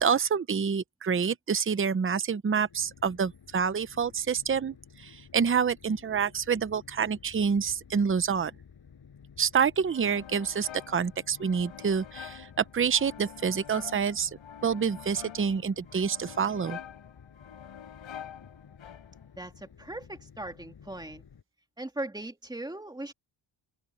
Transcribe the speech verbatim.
also be great to see their massive maps of the Valley Fault system and how it interacts with the volcanic chains in Luzon. Starting here gives us the context we need to appreciate the physical sites we'll be visiting in the days to follow. That's a perfect starting point. And for day two, we